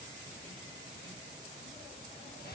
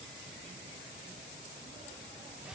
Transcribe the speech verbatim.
(no speech)